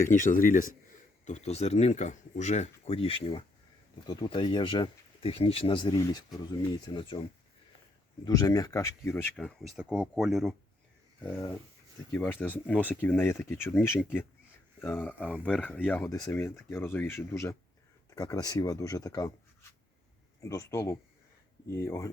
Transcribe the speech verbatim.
Технічна зрілість, тобто зернинка вже корішнева. Тобто тут є вже технічна зрілість, хто розуміється на цьому. Дуже м'яка шкірочка, ось такого кольору. Е, такі, бачите, носики в неї такі чорнішенькі, а, а верх ягоди самі такі розовіші. Дуже така красива, дуже така до столу. І